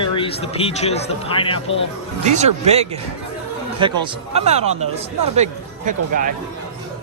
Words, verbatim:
Berries, the peaches, the pineapple. These are big pickles. I'm out on those. Not a big pickle guy.